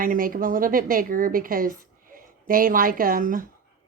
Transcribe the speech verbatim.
trying to make them a little bit bigger because they like them